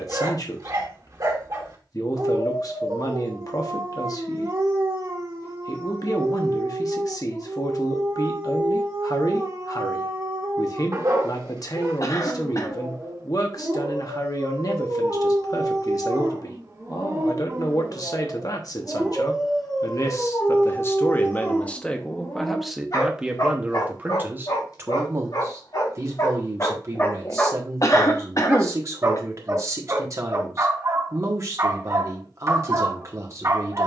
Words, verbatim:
At Sancho's, the author looks for money and profit, does he? It will be a wonder if he succeeds, for it will be only hurry, hurry. With him, like the tailor on Easter Eve, and works done in a hurry are never finished as perfectly as they ought to be. "Ah, I don't know what to say to that," said Sancho, "unless that the historian made a mistake, or perhaps it might be a blunder of the printers." Twelve months. These volumes have been read seven thousand six hundred sixty times, mostly by the artisan class of reader.